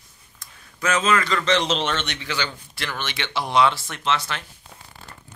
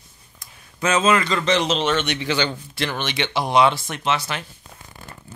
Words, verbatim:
But I wanted to go to bed a little early because I didn't really get a lot of sleep last night.